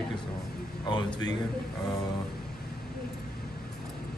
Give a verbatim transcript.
Oh, it's vegan? Uh,